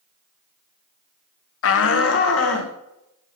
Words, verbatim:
(no speech)